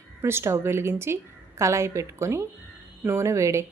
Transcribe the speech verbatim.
ఇప్పుడు స్టవ్ వెలిగించి కళాయి పెట్టుకొని నూనె వేడె